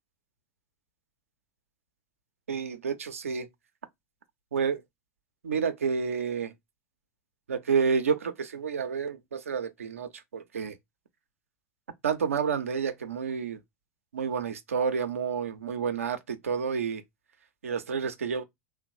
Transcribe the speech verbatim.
Y de hecho sí, pues mira que la que yo creo que sí voy a ver va a ser la de Pinocho, porque tanto me hablan de ella que muy, muy buena historia, muy, muy buen arte y todo, y, y los trailers que yo